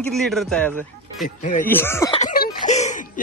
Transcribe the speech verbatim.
किती लिटरचा आहे असं